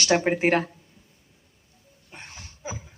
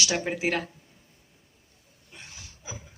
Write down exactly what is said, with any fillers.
ಇಷ್ಟಪಡ್ತೀರಾ?